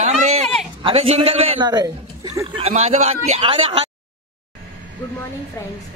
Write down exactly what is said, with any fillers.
अबे jingle bell माझं वाक्य. अरे गुड मॉर्निंग फ्रेंड्स.